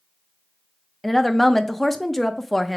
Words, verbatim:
In another moment, the horseman drew up before him.